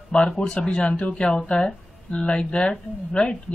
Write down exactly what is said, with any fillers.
Barcode सभी जानते हो क्या होता है, लाइक दैट, राइट।